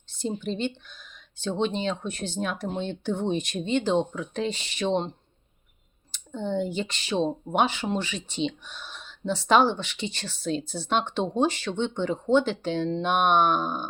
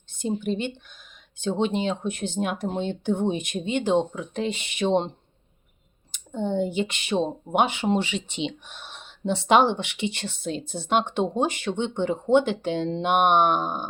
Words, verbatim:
Всім привіт! Сьогодні я хочу зняти мотивуюче відео про те, що е, якщо в вашому житті настали важкі часи, це знак того, що ви переходите на